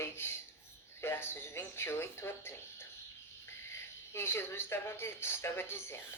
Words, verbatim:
versos vinte e oito a trinta. E Jesus estava, estava dizendo: